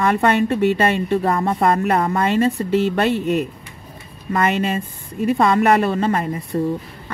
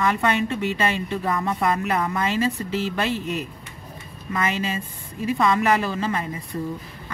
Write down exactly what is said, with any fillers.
alpha into beta into gamma formula minus D by A minus, ఇది ఫార్ములాలో ఉన్న minus,